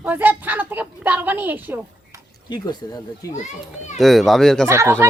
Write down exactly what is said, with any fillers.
ও যে থানা থেকে দারোগা নিয়ে এসো কি করছে জানতো কি করছে এ ভাবির কাছে প্রশ্ন